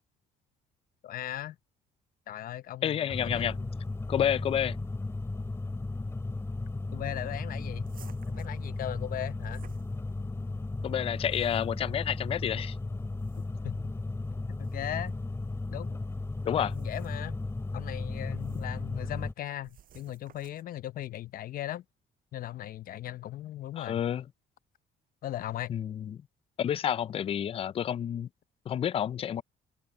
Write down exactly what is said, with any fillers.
Câu A á. Trời ơi ông. Ê, nhầm nhầm nhầm nhầm. Câu B, câu B. Câu B là đáp án là gì? Đáp án là gì cơ mà câu B hả? Câu B là chạy một trăm mét, hai trăm mét gì đây? Ok. Đúng. Đúng rồi. Dễ mà. Ông này là người Jamaica, những người châu Phi ấy, mấy người châu Phi chạy chạy ghê lắm. Nên là ông này chạy nhanh cũng đúng rồi. Ừ. Đó là ông ấy. Ừ. Ông biết sao không? Tại vì uh, tôi không tôi không biết là ông chạy một